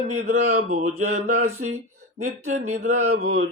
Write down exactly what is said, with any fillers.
निद्रा भोजनासी नित्य निद्रा भोज